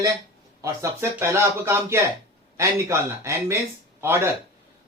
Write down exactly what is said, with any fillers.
और सबसे पहला आपका काम क्या है, एन निकालना। N means order.